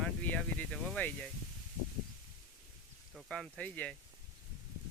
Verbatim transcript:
માંડવી આવી રીતે વવાઈ જાય તો કામ થઈ જાય।